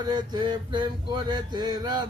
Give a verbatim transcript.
করেছে প্রেম করেছে রাত